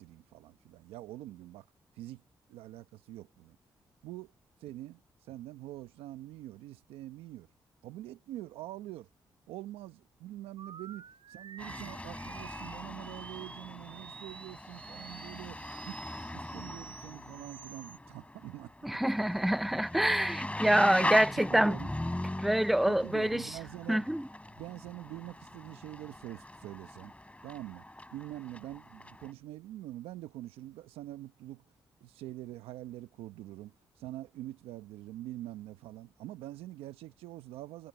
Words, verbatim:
falan filan. Ya oğlum diyorum bak fizikle alakası yok bunun. Bu seni senden hoşlanmıyor, istemiyor. Kabul etmiyor, ağlıyor. Olmaz bilmem ne beni sen ne için aklıyorsun bana mı ağlayacaksın ne söylüyorsun falan böyle istemiyorum seni falan filan. Ya gerçekten böyle o- böyle Ben ş- Hı sana hı. ben sana duymak istediğin şeyleri sö- söylesem tamam mı? Bilmem ne ben konuşmayı bilmiyorum. Ben de konuşurum. Ben sana mutluluk şeyleri, hayalleri kurdururum. Sana ümit verdiririm bilmem ne falan. Ama ben seni gerçekçi olsun daha fazla